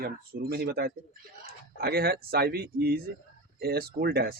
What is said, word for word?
हम शुरू में ही बताए थे। आगे है साइवी इज ए स्कूल डैश,